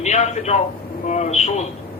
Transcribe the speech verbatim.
दुनिया के जो शोध